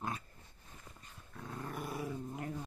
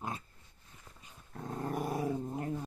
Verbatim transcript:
Ah.